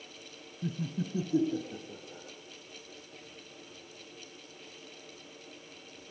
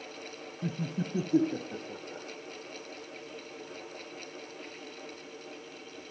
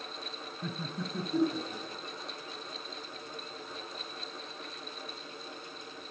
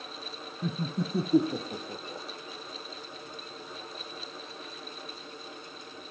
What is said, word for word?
(no speech)